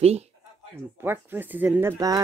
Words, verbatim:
coffee and breakfast is in the bag.